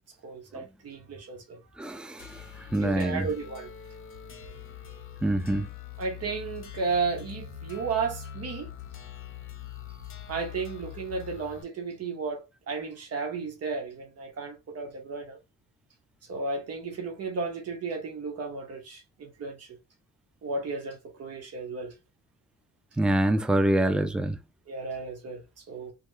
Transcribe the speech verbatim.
Schools like three English as well. You can add Right. only one. Mm-hmm. I think uh, if you ask me, I think looking at the longevity, what I mean, Xavi is there. Even I can't put out De Bruyne. So I think if you're looking at longevity, I think Luka Modric influential. What he has done for Croatia as well. Yeah, and for Real as well. Yeah, Real as well. So